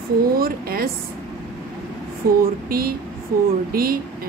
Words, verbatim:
four S, four P, four D